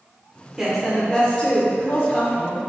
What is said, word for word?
Yes, and the best too, the most comfortable.